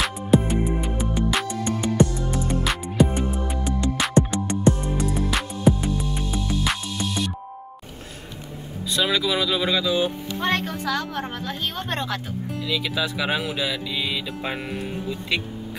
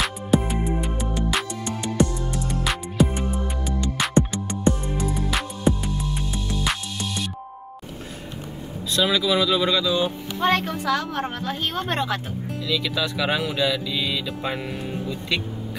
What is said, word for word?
Assalamualaikum warahmatullahi wabarakatuh. Waalaikumsalam warahmatullahi wabarakatuh. Ini kita sekarang udah di depan butik